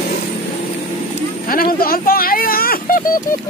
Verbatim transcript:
Anak untuk ompong, ayo.